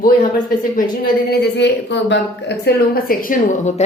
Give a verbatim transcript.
वो यहाँ पर स्पेसिफिक मेंशन कर देते हैं। जैसे अक्सर लोगों का सेक्शन होता है